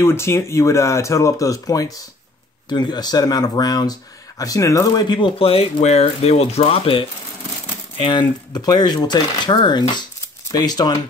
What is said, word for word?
You would team, you would uh, total up those points, doing a set amount of rounds. I've seen another way people play where they will drop it, and the players will take turns based on